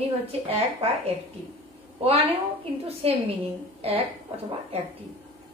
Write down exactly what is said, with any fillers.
এই হচ্ছে এক বা একটি। ওয়ানেও কিন্তু সেম মিনিং, এক অথবা একটি।